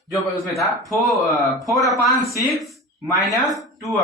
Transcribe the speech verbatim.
जो उसमें था four four upon six minus two